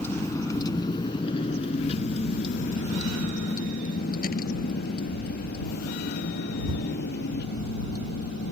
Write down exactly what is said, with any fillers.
(no speech)